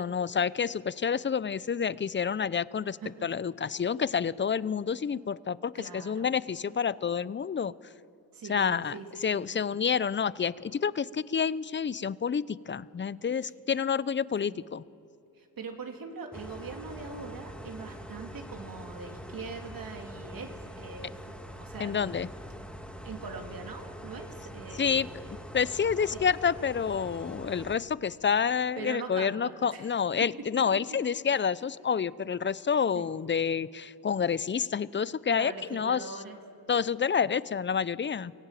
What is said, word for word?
No, ¿sabes qué? Súper chévere eso que me dices de que hicieron allá con respecto a la educación, que salió todo el mundo sin importar, porque es que es un Claro, beneficio para todo el mundo. O sí, sea, sí, sí, se, se sí. unieron, ¿no? Aquí, hay- yo creo que es que aquí hay mucha división política. La gente es- tiene un orgullo político. Pero, por ejemplo, el gobierno de ahora es bastante como de izquierda y es, eh, o ¿En sea, dónde? en Colombia, ¿no? ¿No es? Eh, Sí, pues sí es de sí, izquierda, pero el resto que está en pero el no gobierno, tanto. co- no, él, no, él sí es de izquierda, eso es obvio, pero el resto Sí, de congresistas y todo eso que hay claro, aquí, no, es- legisladores. todo eso es de la derecha, la mayoría.